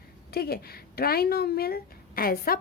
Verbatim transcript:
ठीक है। ट्राइनोमियल ऐसा